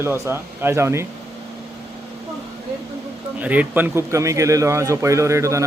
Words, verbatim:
असा काय सावनी रेट पण खूप कमी केलेलो हा. जो पहिलो रेट होता ना